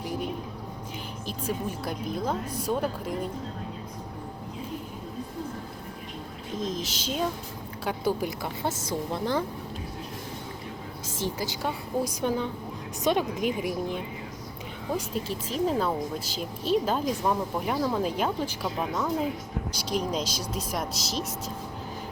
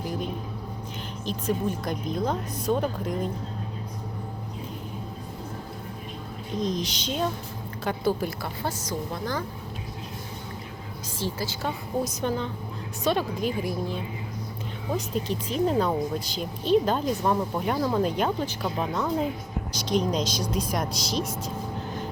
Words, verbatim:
гривень. І цибулька біла сорок гривень. І ще картопелька фасована в сіточках, ось вона, сорок дві гривні. Ось такі ціни на овочі. І далі з вами поглянемо на яблучка, банани. Шкільне шістдесят шість